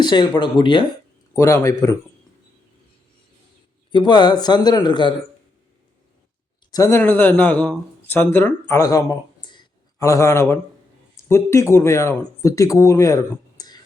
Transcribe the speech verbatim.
செயல்படக்கூடிய ஒரு அமைப்பு இருக்கும். இப்போ சந்திரன் இருக்கார். சந்திரன் இருந்தால் என்ன ஆகும்? சந்திரன் அழகாம அழகானவன், புத்தி கூர்மையானவன், புத்தி கூர்மையாக இருக்கும்.